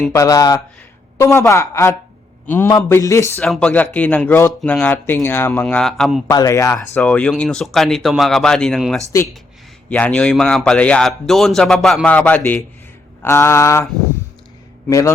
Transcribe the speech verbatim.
para tumaba at mabilis ang paglaki ng growth ng ating uh, mga ampalaya. So, yung inusukan nito mga kabady ng mga stick, yan yung mga ampalaya. At doon sa baba mga kabady, ah, uh, meron